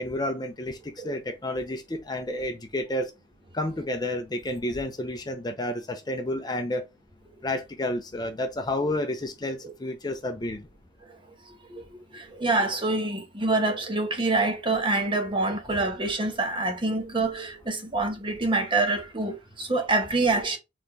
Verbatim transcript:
environmentalists, uh, technologists, and educators come together, they can design solutions that are sustainable and uh, practical. Uh, that's how uh, resistance futures are built. Yeah, so y- you are absolutely right, uh, and uh, bond collaborations. I I think uh, responsibility matter too. So every action